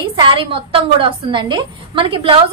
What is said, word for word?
ఈ శారీ మొత్తం కూడా వస్తుందండి. మనకి బ్లౌజ్